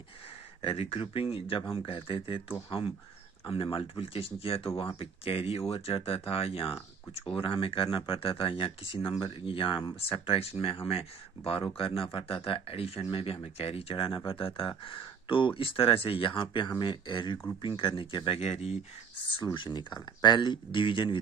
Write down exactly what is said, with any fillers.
Regrouping जब हम कहते थे तो हम हमने मल्टीप्लिकेशन किया तो वहाँ पे कैरी ओवर चढ़ता था या कुछ और हमें करना पड़ता था, या किसी नंबर या सब्ट्रैक्शन में हमें बारो करना पड़ता था, एडिशन में भी हमें कैरी चढ़ाना पड़ता था। तो इस तरह से यहाँ पे हमें रिग्रुपिंग करने के बगैर ही सॉल्यूशन निकालना है। पहली डिवीजन